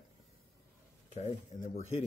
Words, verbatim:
Okay, and then we're hitting